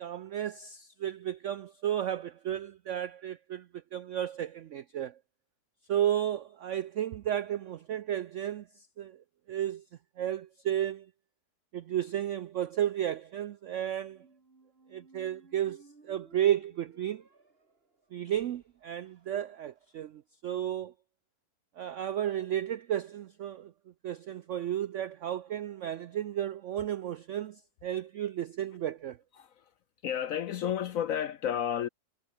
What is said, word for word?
calmness will become so habitual that it will become your second nature. So I think that emotional intelligence uh, is helps in reducing impulsive reactions, and it uh, gives a break between feeling and the action. So uh, I have a related question for, question for you, that how can managing your own emotions help you listen better? Yeah, thank you so much for that. Uh,